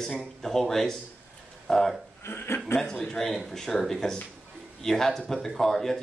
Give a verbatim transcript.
The whole race, uh, mentally draining for sure, because you had to put the car, you had to